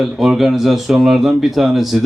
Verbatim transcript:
organizasyonlardan bir tanesi de